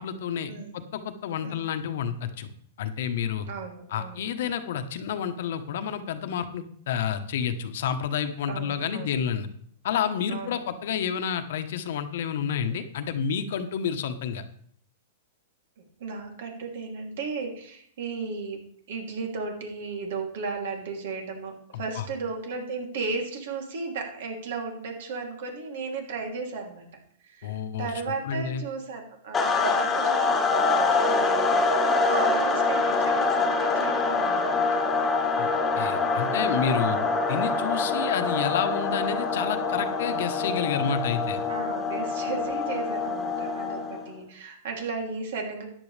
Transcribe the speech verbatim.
ఆకులతోనే కొత్త కొత్త వంటల్లాంటివి వండొచ్చు. అంటే మీరు అవును. ఆహ్, అవును. ఏదైనా కూడా చిన్న వంటల్లో కూడా మనం పెద్ద మార్పులు ఆహ్, చేయొచ్చు. సాంప్రదాయపు వంటల్లో అవును. గాని అవును. దేనిలోనైనా. అలా మీరు కూడా అవును. కొత్తగా ఏమైనా ట్రై చేసిన వంటలేమైనా ఉన్నాయండి? అంటే మీకంటూ మీరు సొంతంగా? నాకంటూ నేనంటే ఈ ఇడ్లీ తోటి ధోక్లా లాంటివి చేయడము. అబ్బా! ఫస్ట్ ధోక్లా నేను టేస్ట్ చూసి ద ఎట్లా ఉండొచ్చు అనుకోని నేనే ట్రై చేశా అనమాట. ఓహ్! తర్వాత సూపరండి. చూసాను. ఆ! తర్వాత చూసి తర్వాత స్టైల్‌గా చేశాననమాట. ఓకే. అంటే మీరు తిని చూసి అది ఎలా ఉందనేది చాలా కరెక్ట్‌గా గెస్ చేయగలిగారుమాట అయితే. ఆ! గెస్ చేసి చేశాననమాట. అదొకటి. అట్లా ఈ శనగ